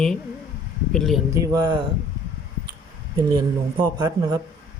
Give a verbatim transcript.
นี้เป็นเหรียญที่ว่าเป็นเหรียญหลวงพ่อพัดนะครับ